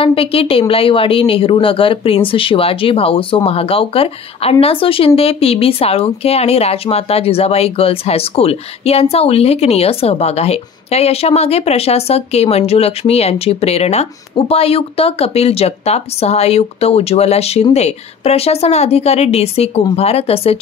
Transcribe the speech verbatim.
पैकी टेंबलाईवाडी, Nehrunagar, prince Shivaji, Bhauso Mahagaonkar, Annaso Shinde, P बी साळुंखे आणि राजमाता Jijabai girls high school यांचा उल्लेखनीय सहभाग आहे। या यशामागे प्रशासक के मंजुलक्ष्मी यांची प्रेरणा, उपायुक्त कपिल जगताप, सहायुक्त उज्ज्वला शिंदे, प्रशासन अधिकारी डी सी कुंभार तसेच